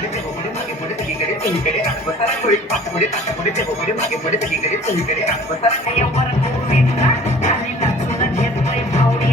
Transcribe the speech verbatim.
मागे पुढे सगळीकडे सगळीकडे हात बसारा पुढे पाठ पुढे पाठ पुढे ते पुढे मागे पुढे सगळीकडे सगळीकडे हात बसारा